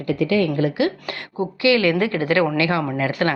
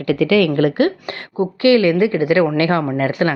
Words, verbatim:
கிட்டத்தட்ட எங்களுக்கு குக்கையிலேருந்து கிட்டத்தட்ட ஒன்றே கால் மணி நேரத்தில்